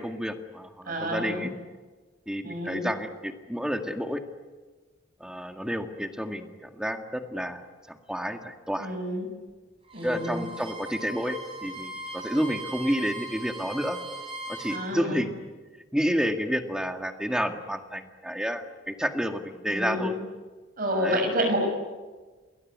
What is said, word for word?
công việc mà hoặc là trong gia đình À. ấy, thì mình thấy rằng Ừm. ấy, thì mỗi lần chạy bộ ấy, ờ, nó đều khiến cho mình cảm giác rất là sảng khoái, giải tỏa. Ừm. Tức là trong Ừm. trong cái quá trình chạy bộ ấy, thì mình nó sẽ giúp mình không nghĩ đến những cái việc đó nữa, nó chỉ giúp mình À. nghĩ về cái việc là làm thế nào để hoàn thành cái, a, cái chặng đường mà mình đề ra thôi. Ừm. Ồ, Đấy. vậy vậy một